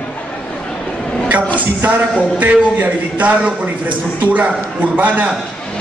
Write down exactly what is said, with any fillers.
capacitar a Cuauhtémoc y habilitarlo con infraestructura urbana